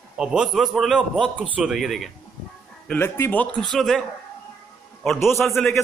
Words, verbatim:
और बहुत जबरदस्त मॉडल है और बहुत खूबसूरत है। ये देखें, ये लगती बहुत खूबसूरत है और दो साल से लेकर